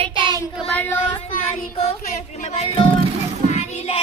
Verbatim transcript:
Tank भर लो, हमारी को खेत में भर लो।